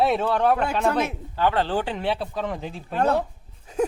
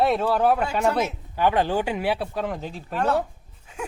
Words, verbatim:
એ ro ro આપણે કાના ભાઈ આપડા લોટ ને મેકઅપ કરવાનો જદી પડ્યો